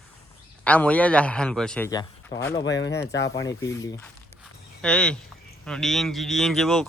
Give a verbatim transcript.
આમ હોય જ હાન પર છે ક્યાં તો હાલો ભાઈ અમે ચા પાણી પી લઈએ એ ડીએનજી ડીએનજી બહુ